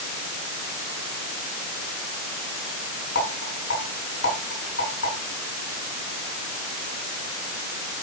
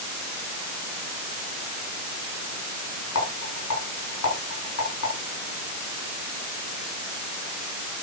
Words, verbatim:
(no speech)